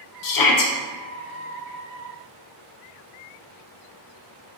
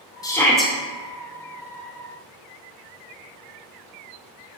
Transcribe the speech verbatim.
Set.